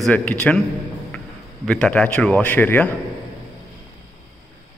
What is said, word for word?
This is a kitchen with attached wash area.